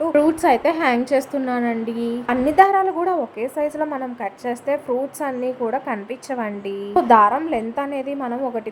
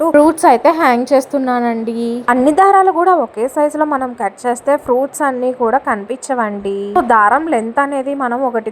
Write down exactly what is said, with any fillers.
Fruits అయితే hang చేస్తున్నానండి. అన్ని దారాలు కూడా ఒకే సైజులో మనం కట్ చేస్తే ఫ్రూట్స్ అన్ని కూడా కనిపించవండి. దారం లెంత్ అనేది మనం ఒకటి